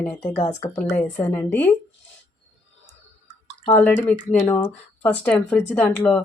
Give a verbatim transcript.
నేనైతే గాజు కప్పుల్లో వేసానండి. ఆల్రెడీ మీకు నేను ఫస్ట్ టైం ఫ్రిడ్జ్ దాంట్లో